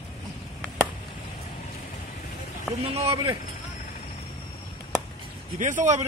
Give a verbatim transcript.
Zoom na nga, pre. Gidensa, pre.